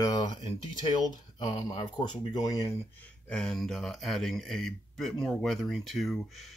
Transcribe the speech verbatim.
uh, and detailed. Um, I, of course, will be going in and uh, adding a bit more weathering to